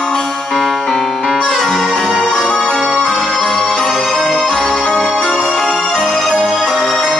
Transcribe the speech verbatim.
(no speech)